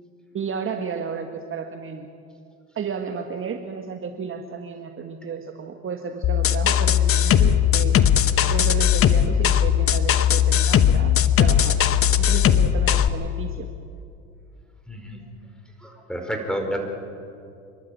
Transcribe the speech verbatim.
Y ahora vida laboral, pues para también ayudarme a mantener. Y honestamente el freelance también me ha permitido eso, como poder estar buscando trabajo, pero en el momento en el que pues, no lo estoy estudiando, siempre pensando que estoy terminando para trabajar. Entonces eso también es un beneficio. Perfecto, ya